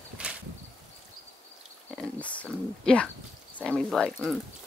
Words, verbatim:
And some, yeah, Sammy's like, mm,